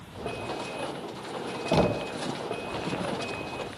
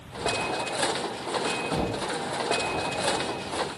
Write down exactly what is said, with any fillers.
(no speech)